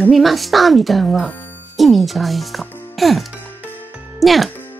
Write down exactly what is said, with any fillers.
読みましたみたいなのが意味じゃないですか。うん。ねえ。